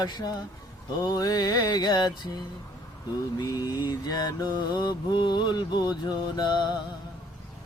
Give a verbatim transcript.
আশা হয়ে গেছে, তুমি যেন ভুল বুঝো না।